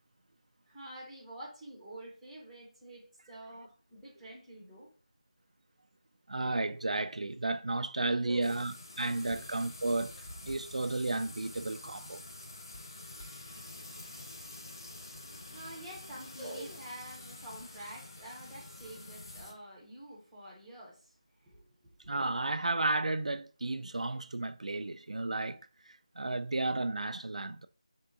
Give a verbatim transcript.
Uh, rewatching old favorites hits uh, differently though. Ah, exactly. That nostalgia and that comfort is totally unbeatable combo. Uh, yes, some movies have soundtracks uh, that stay with uh, you for years. Ah, I have added that theme songs to my playlist. You know, like uh, they are a national anthem.